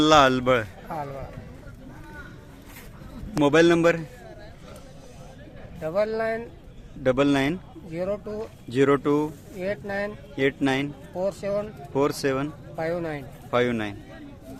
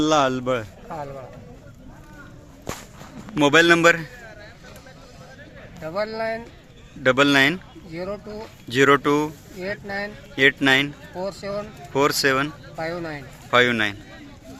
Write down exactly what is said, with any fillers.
अलबळ. Mobile number double nine double nine zero to zero to eight nine eight nine four seven four seven five nine five nine.